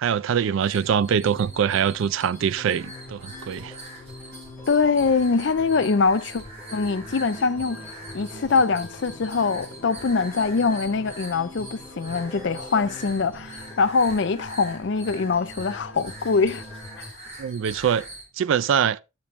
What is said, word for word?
还有他的羽毛球装备都很贵，还要租场地费都很贵。对，你看那个羽毛球，你基本上用一次到两次之后都不能再用了，那个羽毛就不行了，你就得换新的。然后每一桶那个羽毛球的好贵。没错，基本上